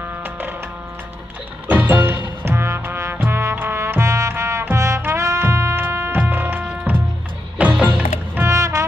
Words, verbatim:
(no speech)